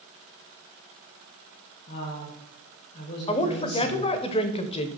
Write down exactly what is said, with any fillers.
I won't forget about the drink of gin.